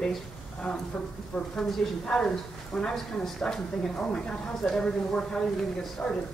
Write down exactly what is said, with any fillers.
based um, for, for permutation patterns, when I was kind of stuck and thinking, oh my God, how's that ever going to work? How are you going to get started?